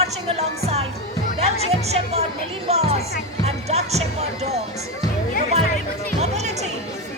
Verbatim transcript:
Marching alongside Belgian Shepherd Mini Boss and Dutch Shepherd dogs, providing mobility